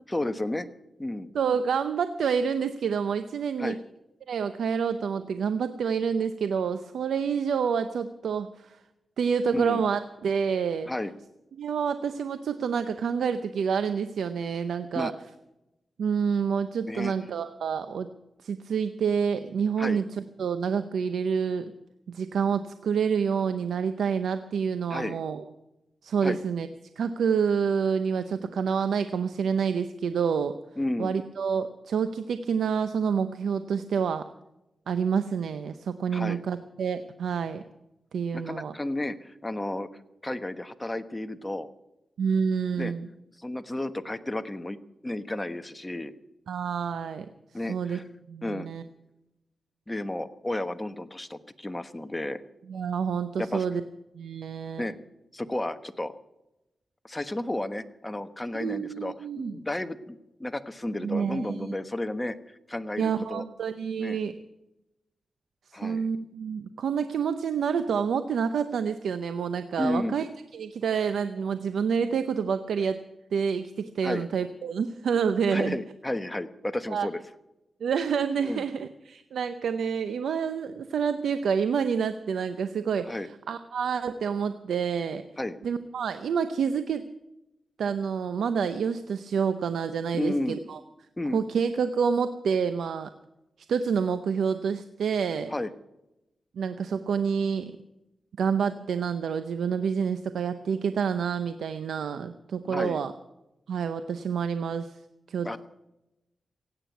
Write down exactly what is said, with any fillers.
そうですよね。うん。そう、頑張ってはいるんですけども、いちねんにはい。いっかいくらいは帰ろうと思って頑張ってはいるんですけど、それ以上はちょっとっていうところもうん。あって、はい。それは私もちょっとなんか考える時があるんですよね。なんまあ、か、うん、もうちょっとなね。んか落ち着いて日はい。本にちょっと長く入れる時間を作れるようになりたいなっていうのははい。もう、そうではい。すね。近くにはちょっとかなわないかもしれないですけど、うん。割と長期的なその目標としてはありますね。そこにはい。向かって、はい、っていうなかなかのは。ね、あの、海外で働いていると、うね、ーん。そんなずーっと帰ってるわけにもい、ね、いかないですし、はい。ね、そうですうん。ね。でも、親はどんどん年取ってきますので、いや、本当やっぱそうですね、ね。そこはちょっと、最初の方はね、あの、考えうないんですけど、だいん。ぶ長く住んでると、どんどんどんどんそねれがね、考えいや、ること、本当ね、に、そはい。ん、こんな気持ちになるとは思ってなかったんですけどね、もうなんうか若いん。時に来たら、なんもう自分のやりたいことばっかりやって生きてきたようなはい。タイプなのはい、で、はい、はい。私もそうです。うん。ね、なんかね、今更っていうか、今になってなんかすごい、はい、あーって思って、はい。でもまあ、今気づけたの、まだ良しとしようかなじゃないうですけん。ど、こううん。計画を持って、まあ、一つの目標としはい、て、なんかそこに頑張ってなんだろう、自分のビジネスとかやっていけたらな、みたいなとこはい。ろは、はい、私もあります。今日あ、